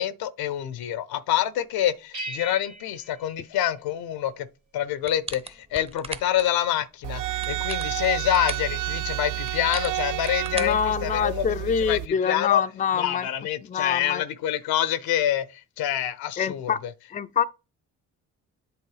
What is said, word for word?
e un giro. A parte che girare in pista con di fianco uno che tra virgolette è il proprietario della macchina e quindi se esageri ti dice vai più piano, cioè andare a girare no, in pista no, e uno che dice vai più piano, no, no, no ma, veramente no, cioè, ma... è una di quelle cose che cioè assurde. E infa-